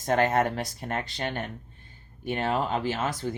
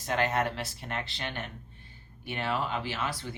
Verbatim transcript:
said I had a misconnection, and, you know, I'll be honest with you,